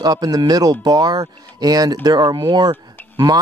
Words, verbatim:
up in the middle bar, and there are more